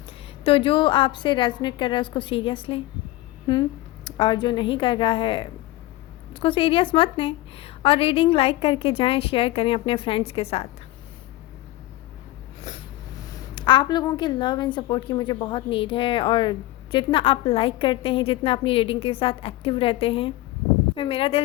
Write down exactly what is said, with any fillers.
तो जो आपसे रेज़ोनेट कर रहा है उसको सीरियस लें, हुँ? और जो नहीं कर रहा है उसको सीरियस मत लें। और रीडिंग लाइक करके जाएँ, शेयर करें अपने फ्रेंड्स के साथ। आप लोगों के लव एंड सपोर्ट की मुझे बहुत नीड है, और जितना आप लाइक करते हैं, जितना अपनी रीडिंग के साथ एक्टिव रहते हैं, फिर मेरा दिल